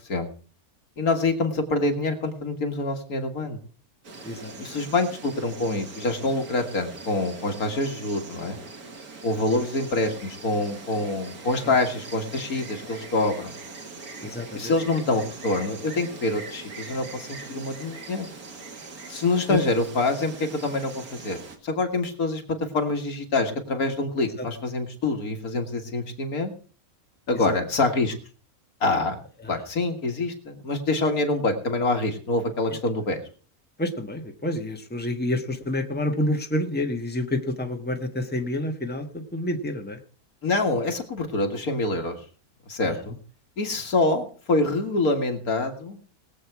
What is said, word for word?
percebe? E nós aí estamos a perder dinheiro quando metemos o nosso dinheiro no banco. E se os Exatamente. bancos lucram com isso, e já estão a lucrar tanto com, com as taxas de juros, não é? Com o valor dos empréstimos, com, com, com as taxas, com as taxinhas que eles cobram. E se eles Exatamente. não me dão o retorno, eu tenho que ver outros sítios onde eu posso investir o meu dinheiro. Se no Pois, estrangeiro o fazem, porque é que eu também não vou fazer? Se agora temos todas as plataformas digitais que através de um clique nós exato. fazemos tudo e fazemos esse investimento, agora, se há Exatamente. riscos? Há, claro que Ah, sim, que existe, mas deixar o dinheiro num banco também não há risco, não houve aquela questão do B E S. pois também, pois, e as pessoas, e e as pessoas também acabaram por não receber o dinheiro e diziam que aquilo estava coberto até cem mil, afinal, tudo, tudo mentira, não é? Não, essa cobertura dos cem mil euros, certo? Aham. Isso só foi regulamentado